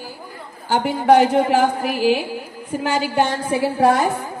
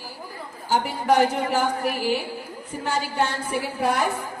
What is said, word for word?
Abin Baijo class three A, cinematic dance second prize.